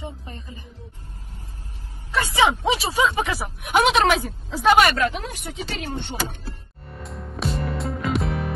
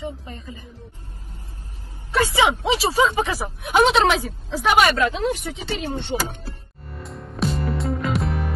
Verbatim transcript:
Все, поехали. Костян, он что, факт показал? А ну тормози. Сдавай, брат. А ну все, теперь ему жопа.